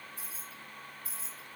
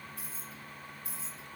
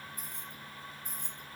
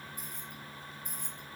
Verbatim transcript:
(no speech)